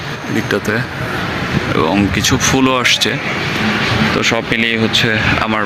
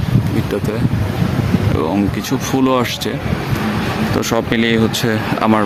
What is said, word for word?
দিকটাতে, এবং কিছু ফুলও আসছে। তো সব মিলিয়ে হচ্ছে আমার